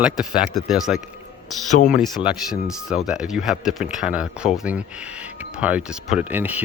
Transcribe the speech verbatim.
I like the fact that there's like so many selections, so that if you have different kind of clothing, you can probably just put it in here.